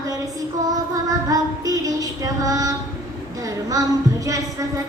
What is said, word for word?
दर्शिको भव भक्तिनिष्ठः धर्मं भजस्व